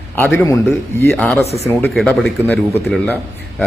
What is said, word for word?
അതിലുമുണ്ട് ഈ R S എസിനോട് കിടപിടിക്കുന്ന രൂപത്തിലുള്ള